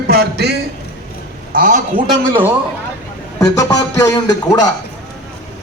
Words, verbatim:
party ఆ కూటమిలో పెద్ద పార్టీ అయ్యింది కూడా